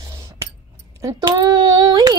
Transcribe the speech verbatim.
तू ही